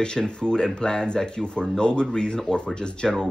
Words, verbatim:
food and plans at you for no good reason or for just general